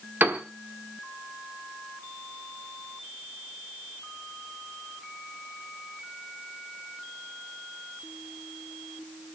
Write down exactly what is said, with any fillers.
(no speech)